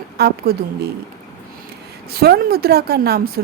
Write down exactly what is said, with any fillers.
आपको दूंगी। स्वर्ण मुद्रा का नाम सुन